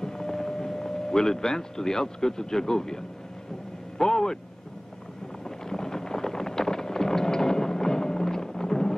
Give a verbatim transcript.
We'll advance to the outskirts of Gergovia. Forward!